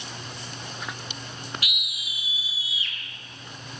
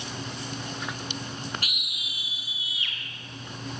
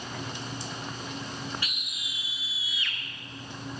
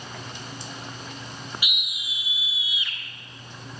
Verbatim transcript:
(no speech)